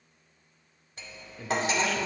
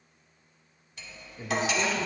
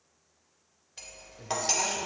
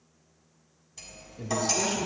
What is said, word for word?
In this question